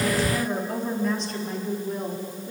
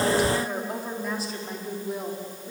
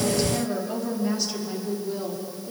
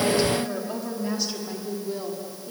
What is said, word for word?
Never overmastered my goodwill.